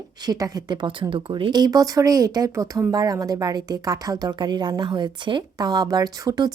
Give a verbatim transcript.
সেটা খেতে পছন্দ করি। এই বছরে এটাই প্রথমবার আমাদের বাড়িতে কাঁঠাল তরকারি রান্না হয়েছে, তাও আবার ছোট